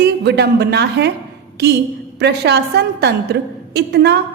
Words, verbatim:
विडंबना है कि प्रशासन तंत्र इतना